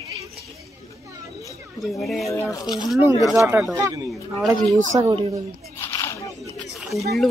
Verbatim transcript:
ഇവിടെ ഫുള്ളും കുരുത്തോട്ടോ അവിടെ വ്യൂസൊക്കെ കൂടി ഫുള്ള്